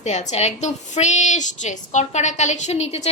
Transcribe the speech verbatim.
আছে আর একদম fresh dress, করকরা collection নিতে চাই